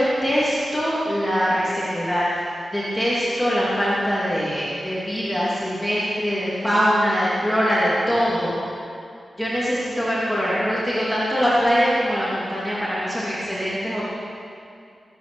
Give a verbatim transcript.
detesto la resequedad, detesto la falta de, de vida silvestre, de fauna, de flora, de todo. Yo necesito ver colores. Por eso digo, tanto la playa como la montaña para mí son excelentes